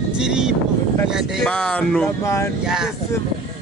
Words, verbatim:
Tiripo. Bano. Yeah.